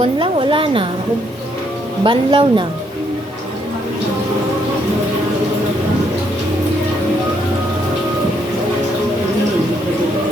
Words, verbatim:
Kung lang, wala na. Banlaw na.